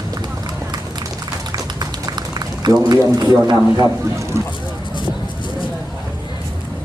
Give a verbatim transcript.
โรงเรียนเคียวนำครับ